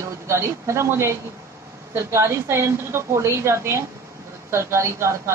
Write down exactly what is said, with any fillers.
बेरोजगारी खत्म हो जाएगी। सरकारी संयंत्र तो खोले ही जाते हैं, सरकारी कारखाने